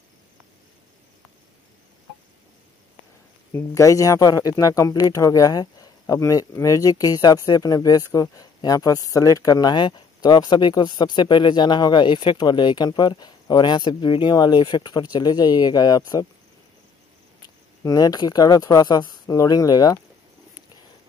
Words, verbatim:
Guys यहाँ पर इतना कंप्लीट हो गया है। अब म्यूजिक के हिसाब से अपने बेस को यहाँ पर सेलेक्ट करना है। तो आप सभी को सबसे पहले जाना होगा इफेक्ट वाले आइकन पर और यहाँ से वीडियो वाले इफेक्ट पर चले जाइएगा। आप सब नेट के कारण थोड़ा सा लोडिंग लेगा